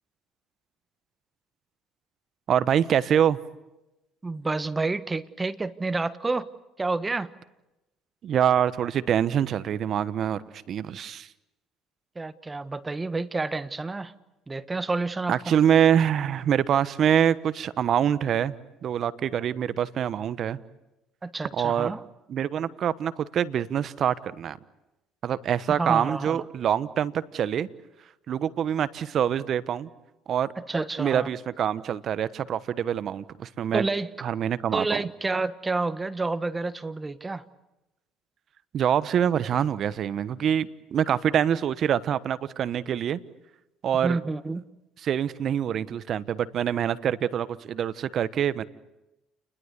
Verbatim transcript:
और भाई कैसे हो? बस भाई ठीक ठीक इतनी रात को क्या हो गया। यार थोड़ी सी टेंशन चल रही दिमाग में, और कुछ नहीं है बस। क्या क्या बताइए भाई, क्या टेंशन है। देते हैं सॉल्यूशन आपको। एक्चुअल में मेरे पास में कुछ अमाउंट है। दो लाख के करीब मेरे पास में अमाउंट है। अच्छा अच्छा, हाँ। और मेरे को ना आपका अपना खुद का एक बिजनेस स्टार्ट करना है। मतलब ऐसा हाँ काम हाँ जो हाँ। लॉन्ग टर्म तक चले, लोगों को भी मैं अच्छी सर्विस दे पाऊँ, और अच्छा अच्छा, मेरा हाँ। भी इसमें काम चलता रहे। अच्छा प्रॉफिटेबल अमाउंट उसमें तो मैं लाइक हर महीने तो कमा पाऊँ। लाइक क्या क्या हो गया, जॉब वगैरह छूट गई क्या। जॉब से मैं परेशान हो गया सही में, क्योंकि मैं काफ़ी टाइम से सोच ही रहा था अपना कुछ करने के लिए। और हम्म हम्म हम्म। सेविंग्स नहीं हो रही थी उस टाइम पे, बट मैंने मेहनत करके थोड़ा कुछ इधर उधर से करके मैं